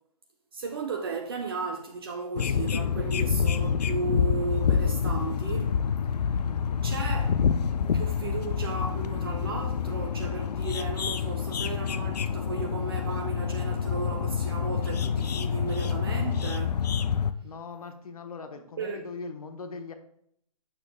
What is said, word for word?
Secondo te, piani alti, diciamo così, tra quelli che sono più benestanti, c'è più fiducia uno tra l'altro? Cioè per dire, non lo so, stasera non ho il portafoglio con me, pagami la cena, te lo do la prossima volta e tu ti fidi immediatamente? No, Martina, allora per come vedo io il mondo degli